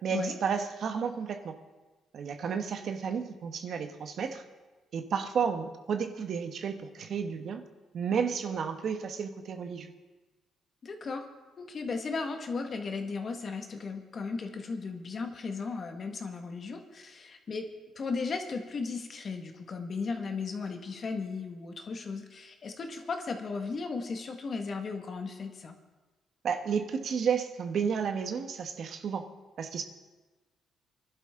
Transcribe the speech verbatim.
mais elles Ouais. disparaissent rarement complètement. Heu, il y a quand même certaines familles qui continuent à les transmettre et parfois on redécouvre des rituels pour créer du lien, même si on a un peu effacé le côté religieux. D'accord. OK, bah, c'est marrant, tu vois, que la galette des rois, ça reste que quand même quelque chose de bien présent, heu, même sans la religion. Mais pour des gestes plus discrets, du coup, comme bénir la maison à l'épiphanie ou autre chose, est-ce que tu crois que ça peut revenir ou c'est surtout réservé aux grandes fêtes, ça? Bah, les petits gestes comme bénir la maison, ça se perd souvent parce qu'ils